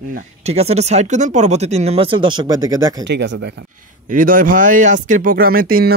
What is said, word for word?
না ঠিক আছে এটা সাইড করে দেন পরবর্তী তিন নম্বর সেল দর্শক ভাই দেখে দেখাই ঠিক আছে দেখেন হৃদয় ভাই আজকের প্রোগ্রামে তিন